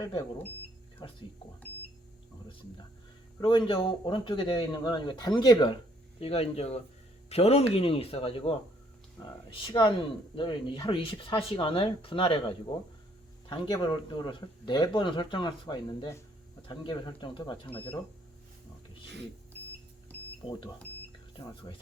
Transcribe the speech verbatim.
팔백으로 할 수 있고 그렇습니다. 그리고 이제 오, 오른쪽에 되어 있는 거는 이거 단계별, 여기가 이제 변원 기능이 있어가지고 어, 시간을 하루 이십사 시간을 분할해가지고 단계별로 네 번을 설정할 수가 있는데 단계별 설정도 마찬가지로 이렇게 십오 도 설정할 수가 있습니다.